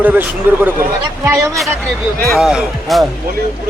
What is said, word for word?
বেশ সুন্দর করে করো। হ্যাঁ হ্যাঁ